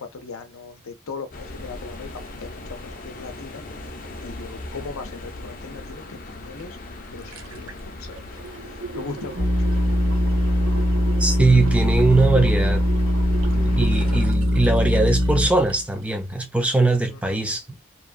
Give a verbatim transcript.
ecuatorianos, de todo lo que es de Latinoamérica, porque hay mucha música latina, y yo, ¿cómo va a ser el restaurante latino que españoles los escuchan? O sea, me gusta mucho. Sí, tiene una variedad y, y- y la variedad es por zonas también, es por zonas del país.